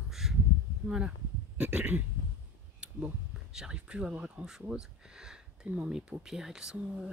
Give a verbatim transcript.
blanche. Voilà. Bon, j'arrive plus à voir grand chose, tellement mes paupières elles sont... Euh